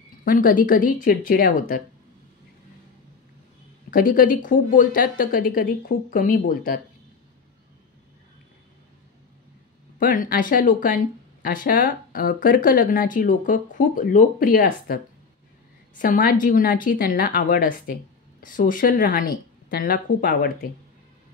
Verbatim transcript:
पण कधी कधी चिडचिड्या होतात. कधी कधी खूप बोलतात तर कधी कधी खूप कमी बोलतात. पण अशा लोकां अशा कर्क लग्नाची लोक खूप लोकप्रिय असतात. समाज जीवनाची त्यांना आवड असते. सोशल राहणे त्यांना खूप आवडते.